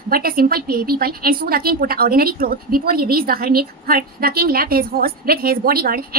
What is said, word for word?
but a simple people, and so the king put an ordinary cloth before he reached the hermit hut. The king left his horse with his bodyguard and